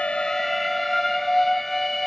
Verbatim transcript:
(no speech)